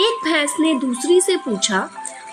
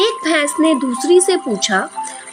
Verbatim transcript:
एक भैंस ने दूसरी से पूछा,